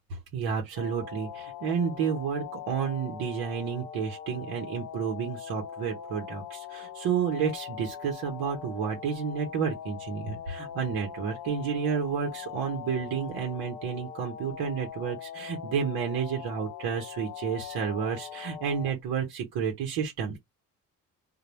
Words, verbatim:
Yeah, absolutely. And they work on designing, testing, and improving software products. So let's discuss about what is network engineer. A network engineer works on building and maintaining computer networks. They manage routers, switches, servers, and network security systems.